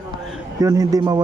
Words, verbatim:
Yun, hindi mawala